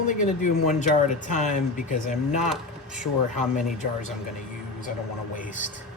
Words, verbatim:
I'm only going to do them one jar at a time because I'm not sure how many jars I'm going to use. I don't want to waste